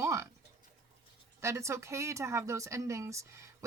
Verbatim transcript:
want. That it's okay to have those endings